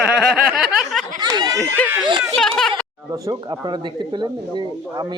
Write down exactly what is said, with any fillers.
দর্শক আপনারা দেখতে পেলেন যে আমি